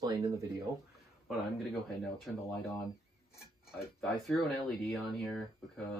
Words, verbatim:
explained in the video, but I'm going to go ahead now, turn the light on. I, I threw an L E D on here because